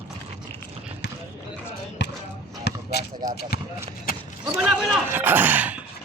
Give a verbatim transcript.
Bola, bola.